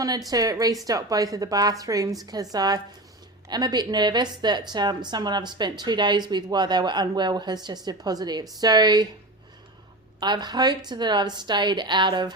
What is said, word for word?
wanted to restock both of the bathrooms because I am a bit nervous that um, someone I've spent two days with while they were unwell has tested positive. So I've hoped that I've stayed out of